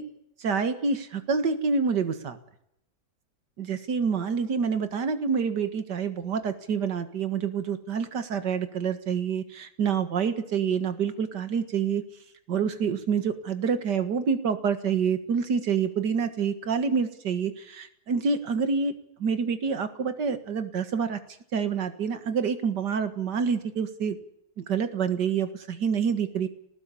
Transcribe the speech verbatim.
चाय की शक्ल देख के भी मुझे गुस्सा आता है। जैसे मान लीजिए मैंने बताया ना कि मेरी बेटी चाय बहुत अच्छी बनाती है, मुझे वो जो हल्का-सा रेड कलर चाहिए, ना व्हाइट चाहिए, ना बिल्कुल काली चाहिए और उसकी उसमें जो अदरक है वो भी प्रॉपर चाहिए, तुलसी चाहिए, पुदीना चाहिए, काली मिर्च चाहिए। जी, अगर ये मेरी बेटी आपको पता है अगर दस बार अच्छी चाय बनाती है ना, अगर एक बार मान लीजिए कि उससे गलत बन गई या वो सही नहीं दिख रही